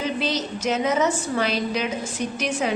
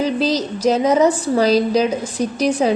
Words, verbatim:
will be generous-minded citizens